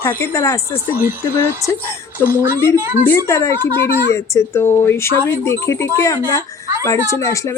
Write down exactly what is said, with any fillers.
থাকে তারা আস্তে আস্তে ঘুরতে বেরোচ্ছে, তো মন্দির ঘুরে তারা আর কি বেরিয়ে যাচ্ছে। তো এইসবই দেখে টেকে আমরা বাড়ি চলে আসলাম।